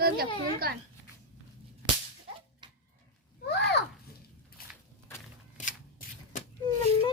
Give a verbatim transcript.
เริ่มจากพื้นก่อน